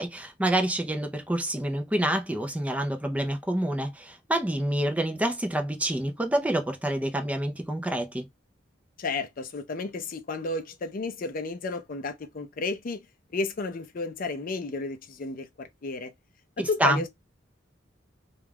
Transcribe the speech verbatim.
magari scegliendo percorsi meno inquinati o segnalando problemi a comune. Ma dimmi, organizzarsi tra vicini può davvero portare dei cambiamenti concreti? Certo, assolutamente sì. Quando i cittadini si organizzano con dati concreti, riescono ad influenzare meglio le decisioni del quartiere. Ma Ci tu sta. quali